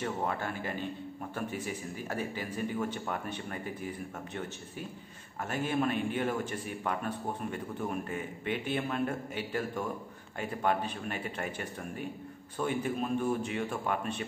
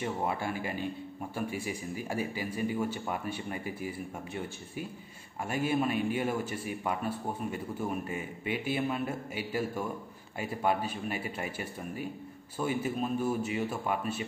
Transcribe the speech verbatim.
వచ్చే వాటాని కానీ మొత్తం తీసేసింది. అదే టెన్సెంట్కి వచ్చే పార్ట్నర్షిప్ని అయితే తీసేసింది పబ్జీ వచ్చేసి. అలాగే మన ఇండియాలో వచ్చేసి పార్ట్నర్స్ కోసం వెతుకుతూ ఉంటే పేటీఎం అండ్ ఎయిర్టెల్తో అయితే పార్ట్నర్షిప్ని అయితే ట్రై చేస్తుంది. సో ఇంతకుముందు జియోతో పార్ట్నర్షిప్